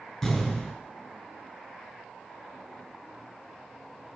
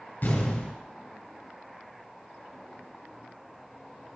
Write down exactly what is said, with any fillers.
(no speech)